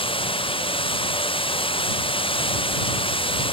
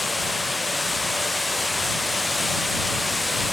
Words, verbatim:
(no speech)